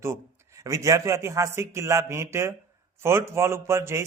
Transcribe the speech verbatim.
હતું. વિદ્યાર્થીઓ ઐતિહાસિક કિલ્લા ભીંત ફોર્ટ વોલ ઉપર જઈ